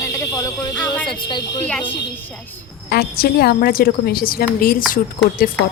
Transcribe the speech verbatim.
চ্যানেলটাকে ফলো করে দিও, সাবস্ক্রাইব করে দিও। পিয়াসী বিশ্বাস। অ্যাকচুয়ালি আমরা যেরকম এসেছিলাম রিলস শ্যুট করতে,